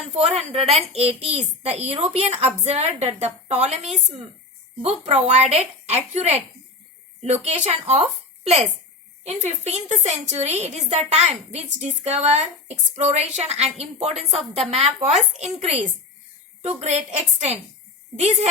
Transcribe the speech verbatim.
four hundred eighties, the European observed that the Ptolemy's book provided accurate location of place. In fifteenth century, it is the time which discovery, exploration and importance of the map was increased to great extent. These